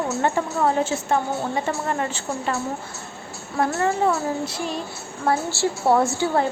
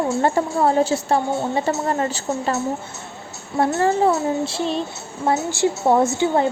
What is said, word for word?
ఉన్నతంగా ఆలోచిస్తాము, ఉన్నతంగా నడుచుకుంటాము. మనలో నుంచి మంచి పాజిటివ్ వైబ్